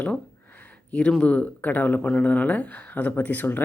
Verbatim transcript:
இரும்பு கடாவில் பண்ணுறதுனால அதை பற்றி சொல்கிறேன்.